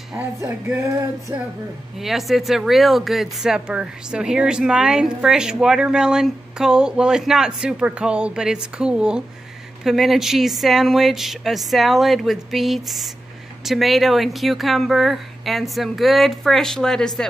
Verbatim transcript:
That's a good supper. Yes, it's a real good supper. So here's mine, fresh watermelon cold. Well, it's not super cold, but it's cool. Pimento cheese sandwich, a salad with beets, tomato and cucumber, and some good fresh lettuce that